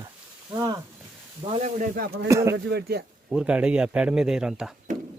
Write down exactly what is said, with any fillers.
ఊరికి అడిగి ఆ పేడ మీద వేయరంతా